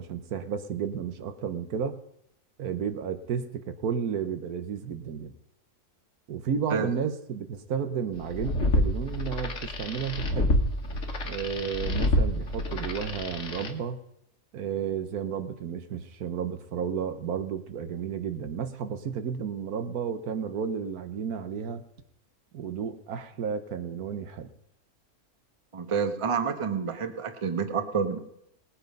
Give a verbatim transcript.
عشان تسيح بس جبنه مش اكتر من كده. آه، بيبقى التيست ككل بيبقى لذيذ جدا جدا. وفي بعض آه، الناس بتستخدم عجينه الكالينون بتستعملها في الحلو. آه، مثلا بيحطوا جواها مربى، آه، زي مربى المشمش، مربى فراولة، برضو بتبقى جميلة جدا. مسحة بسيطة جدا من المربى وتعمل رول للعجينة عليها، ودوق أحلى كانيلوني حلو. ممتاز. انا عامه بحب اكل البيت اكتر